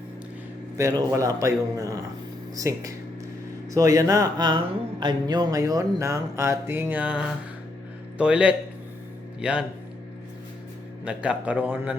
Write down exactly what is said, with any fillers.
Pero wala pa yung uh, sink. So, yan na ang anyo ngayon ng ating uh, toilet. Yan. Nagkakaroon na